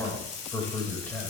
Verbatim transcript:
for further tests.